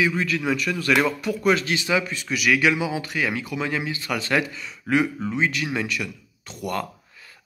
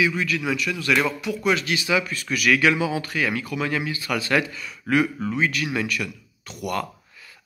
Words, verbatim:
Luigi Mansion, vous allez voir pourquoi je dis ça, puisque j'ai également rentré à Micromania Mistral sept le Luigi Mansion trois.